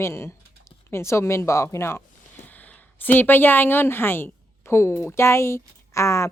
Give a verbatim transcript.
เม่นเม่นส้มเม่นบอกพี่น้องสีไปยายเงินให้ผู้ใจอ่า